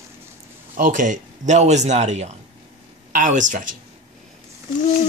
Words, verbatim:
Okay, that was not a yawn. I was stretching.